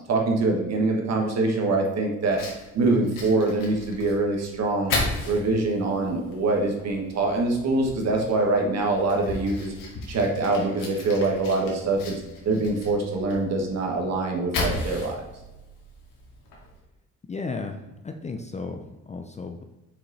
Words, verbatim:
talking to at the beginning of the conversation, where I think that moving forward there needs to be a really strong revision on what is being taught in the schools, because that's why right now a lot of the youth is checked out, because they feel like a lot of the stuff that they're being forced to learn does not align with like their lives. Yeah, I think so also.